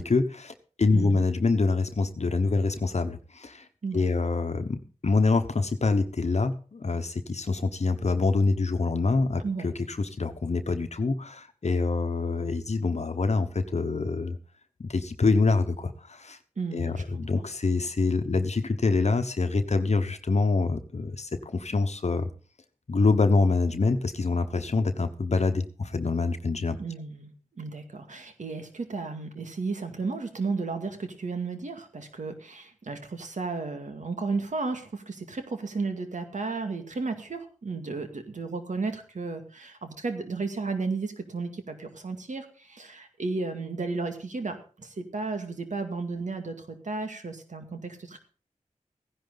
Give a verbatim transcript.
eux et le nouveau management de la respons de la nouvelle responsable Mmh. et hem, mon erreur principale était là, heu, c'est qu'ils se sont sentis un peu abandonnés du jour au lendemain avec, heu, Ouais. quelque chose qui leur convenait pas du tout et heu, et ils se disent: «Bon, bah, voilà, en fait, heu, dès qu'il peut, il nous largue, quoi» Mmh, et heu, je donc comprends. c'est c'est la difficulté, elle est là, c'est rétablir justement, heu heu, cette confiance, heu, globalement au management parce qu'ils ont l'impression d'être un peu baladés, en fait, dans le management, j'ai l'impression. Mmh, d'accord et est-ce que tu as, mmh, essayé simplement justement de leur dire ce que tu viens de me dire? Parce que, heu, je trouve ça, heu, encore une fois, hein, je trouve que c'est très professionnel de ta part et très mature de de de reconnaître que en tout cas de de réussir à analyser ce que ton équipe a pu ressentir et hem, d'aller leur expliquer, ben, c'est pas je vous ai pas abandonné à d'autres tâches, heu, c'était un contexte très